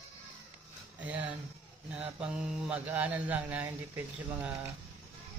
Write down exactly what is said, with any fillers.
Ayan, na pang mag-aanan lang na hindi pwede sa mga